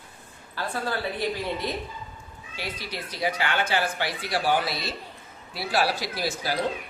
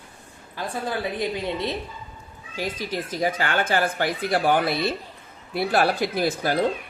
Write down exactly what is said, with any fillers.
అలసంద వడలు రెడీ అయిపోయినాయండి. టేస్టీ టేస్టీగా చాలా చాలా స్పైసీగా బాగున్నాయి. దీంట్లో అల్లం చట్నీ వేస్తున్నాను.